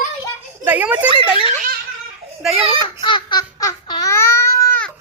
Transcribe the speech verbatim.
Daya mo, Chili. Daya mo. Daya mo.